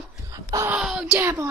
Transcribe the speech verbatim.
Oh, jab on.